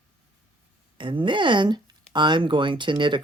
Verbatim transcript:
And then I'm going to knit